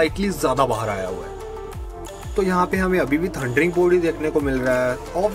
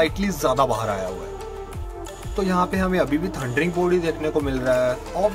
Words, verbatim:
Slightly ज्यादा बाहर आया हुआ है। तो यहाँ पे हमें अभी भी थंडरिंग बॉडी देखने को मिल रहा है।